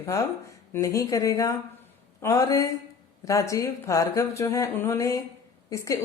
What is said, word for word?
भाव नहीं करेगा। और राजीव भार्गव जो है उन्होंने इसके